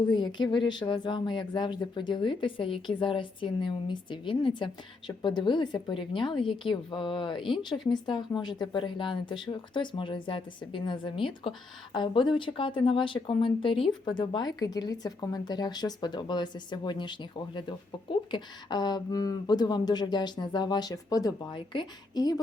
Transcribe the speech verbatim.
які вирішила з вами, як завжди, поділитися, які зараз ціни у місті Вінниця, щоб подивилися, порівняли, які в інших містах можете переглянути, що хтось може взяти собі на замітку. Буду чекати на ваші коментарі, вподобайки, діліться в коментарях, що сподобалося з сьогоднішніх оглядів покупки. Буду вам дуже вдячна за ваші вподобайки і